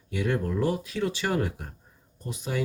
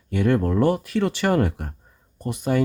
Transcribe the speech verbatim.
얘를 뭘로? t로 채워낼까요? 코사인